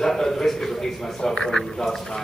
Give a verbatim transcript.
That address bit that makes myself from last time.